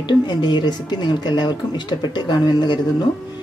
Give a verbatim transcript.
എൻ്റെ ഈ റെസിപ്പി നിങ്ങൾക്ക് എല്ലാവർക്കും ഇഷ്ടപ്പെട്ട് കാണുമെന്ന് കരുതുന്നു.